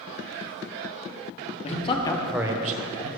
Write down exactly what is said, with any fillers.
It's like that for him.